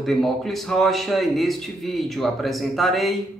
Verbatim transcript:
Demócles Rocha, e neste vídeo apresentarei